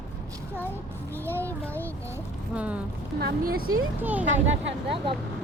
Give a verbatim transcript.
নামিয়ে আসি ঠান্ডা ঠান্ডা